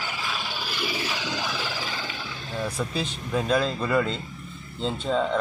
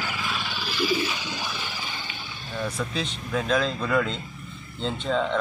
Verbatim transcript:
सतीश भेंडाळे गुलवडी यांच्या